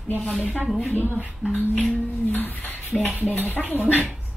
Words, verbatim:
Đẹp và bền chắc đúng không chị? Ừ. Đẹp, bền và chắc mọi người.